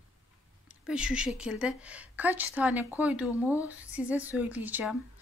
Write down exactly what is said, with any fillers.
Ve şu şekilde kaç tane koyduğumu size söyleyeceğim.